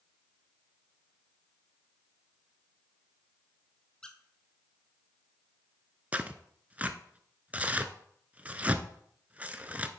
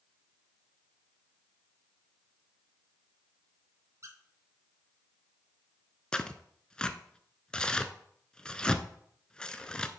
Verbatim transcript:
(no speech)